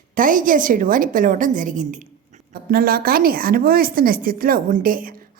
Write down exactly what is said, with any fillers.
తైజసుడు అని పిలవడం జరిగింది. స్వప్నలోకాన్ని అనుభవిస్తున్న స్థితిలో ఉంటే